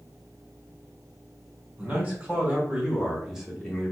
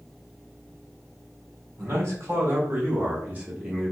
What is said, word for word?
A nice cloud up where you are, he said amiably.